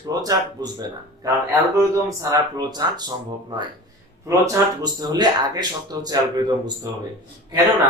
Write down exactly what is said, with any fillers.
Flowchart বুঝবে না, কারণ অ্যালগরিদম ছাড়া ফ্লোচার্ট সম্ভব নয়। ফ্লোচার্ট বুঝতে হলে আগে শর্ত হচ্ছে অ্যালগরিদম বুঝতে হবে, কেননা